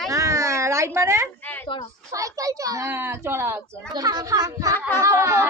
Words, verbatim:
হ্যাঁ রাইড মানে হ্যাঁ চড়া হচ্ছে